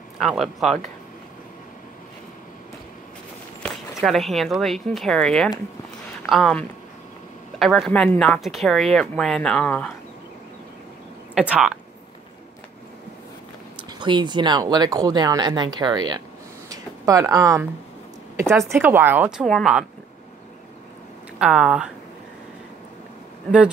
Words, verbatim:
outlet plug. It's got a handle that you can carry it. Um, I recommend not to carry it when uh, it's hot. Please, you know, let it cool down and then carry it. But um, it does take a while to warm up. Uh, the